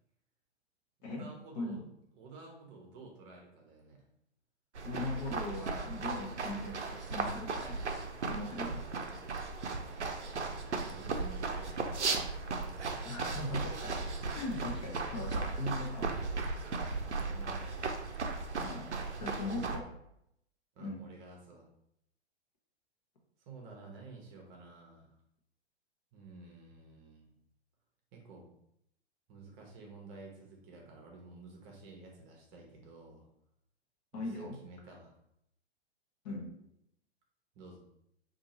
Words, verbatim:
横断歩道、うん、横断歩道をどう捉えるかだよね。横断歩道はどういう関係ですか？うん、俺がそう。そうだな、何にしようかな。うーん。結構難しい問題続きだから俺も難しいやつ出したいけど、あ、いいよ。決めたわ。うん。どうぞ。